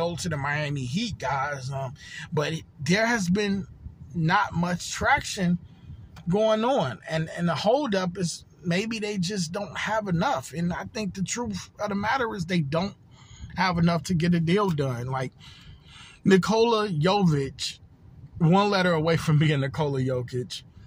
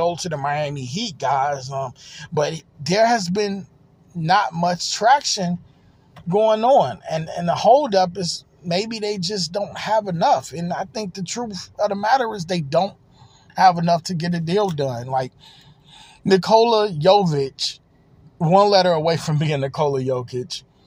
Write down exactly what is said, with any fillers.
to the Miami Heat guys. Um, but there has been not much traction going on. And, and the holdup is maybe they just don't have enough. And I think the truth of the matter is they don't have enough to get a deal done. Like Nikola Jovic, one letter away from being Nikola Jokic.